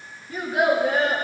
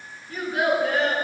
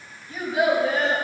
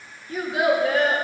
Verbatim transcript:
You go, girl.